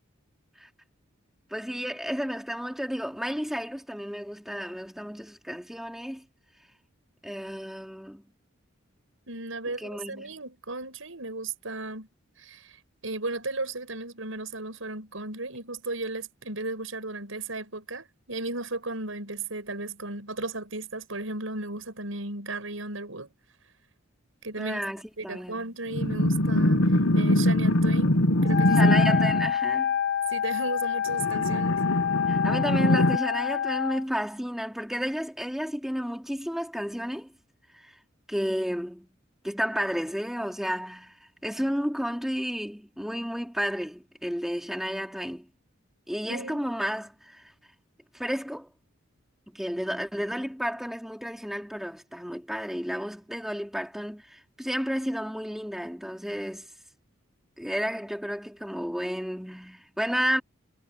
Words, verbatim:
Pues sí, esa me gusta mucho. Digo, Miley Cyrus también me gusta, me gusta mucho sus canciones. Em, Mm, a ver, ¿Qué no más? sé, a mí en country me gusta. Eh, bueno, Taylor Swift también sus primeros álbumes fueron country y justo yo les empecé a escuchar durante esa época y ahí mismo fue cuando empecé tal vez con otros artistas, por ejemplo, me gusta también Carrie Underwood, que también es Ah, sí, música también. country, me gusta eh, Shania Twain, creo que así se Shania llama. Twain, ajá. Sí, también me gustan mucho sus canciones. A mí también las de Shania Twain me fascinan, porque de ellas, ella sí tiene muchísimas canciones que, que están padres, ¿eh? O sea, es un country muy, muy padre, el de Shania Twain. Y es como más fresco, que el de, Do- el de Dolly Parton es muy tradicional, pero está muy padre. Y la voz de Dolly Parton pues, siempre ha sido muy linda, entonces era yo creo que como buen, buena